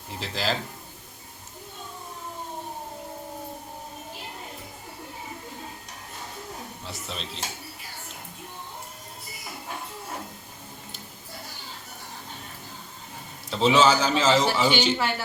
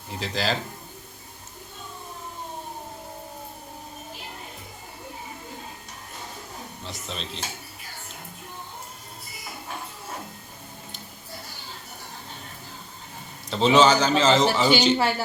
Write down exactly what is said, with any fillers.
इथे तयार. मस्तपैकी. तर बोलो आज आम्ही अळू अळूची